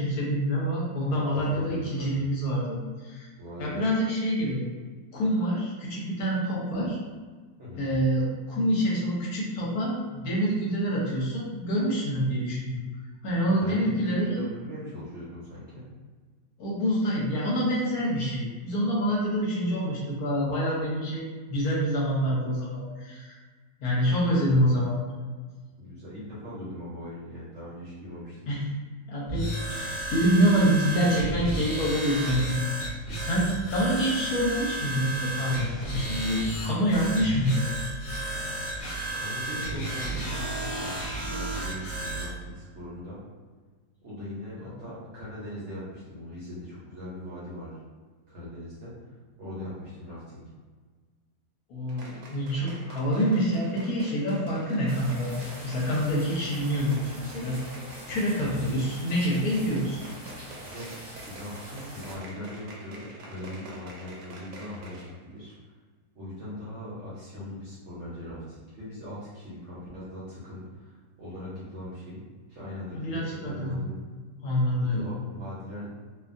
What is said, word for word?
kimse bilmiyor ama ondan alakalı ikinciliğimiz vardı. Vay Ya be. birazcık şey gibi. Kum var. Küçük bir tane top var. Hı hı. Ee, Kumun içerisinde o küçük topa demir gülleler atıyorsun. Görmüşsündür diye düşünüyorum. Yani o demir Hayır, hiç gülleleri görmemişim. O çocukluğum sanki. o buzdaydı. Ya ona benzer bir şey. Biz ondan Malatya'da üçüncü olmuştuk. Aa, bayağı benim için güzel bir zamanlardı o zaman. Yani çok özledim o zamanları. Güzel. İlk defa duydum ama o oyunu. Daha önce hiç duymamıştım. Ya benim dediğim gibi ama gerçekten keyif alıyor izlemesi. Sen daha önce hiç şey oynamış mıydın? Pardon. Kano yapmış mıydın? Kano peki oynamıştım. Üniversitede yapmıştık sporunu da. O da yine hatta Karadeniz'de yapmıştım bunu. Rize'de çok güzel bir vadi var Karadeniz'de. Orada yapmıştım rafting. O e, çok havalıymış ya. Peki şeyden farkı ne kanoda? Mesela kanodaki hiç bilmiyorum mesela. Kürek alıyoruz, nehirde gidiyoruz. Yok, rafting vadilerde yapılıyor. Karadeniz'de vadiler gördüğüm daha hareketli bir. O yüzden daha aksiyonlu bir spor bence rafting. Ve biz altı kişiydik falan. Biraz daha takım olarak yapılan bir şey. Ki aynı anda kürek Birazcık da takım. çekebiliyorduk. Bir de Anladım. o vadiler